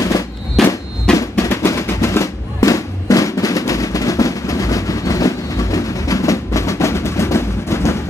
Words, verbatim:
(no speech)